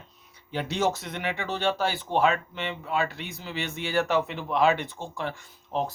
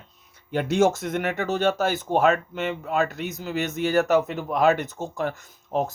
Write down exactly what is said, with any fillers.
या डीऑक्सीजनेटेड हो जाता है, इसको हार्ट में आर्टरीज में भेज दिया जाता है, फिर हार्ट इसको